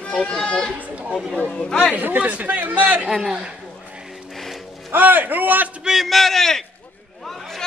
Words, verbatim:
Hey, who wants to be a medic? I know. Hey, who wants to be a medic?